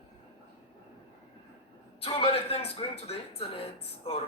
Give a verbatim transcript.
Too many things going to the internet or